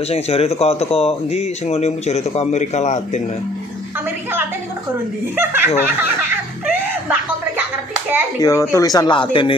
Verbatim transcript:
Sing jare teko-teko ndi sing ngene jare teko Amerika Latin. Amerika Latin iku negara ndi? Yo. Mbak kok gak ngerti kan. Yo tulisan Latin.